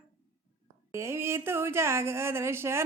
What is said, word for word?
देवी तुझ्या ग दर्शन